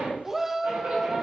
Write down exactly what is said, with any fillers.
(no speech)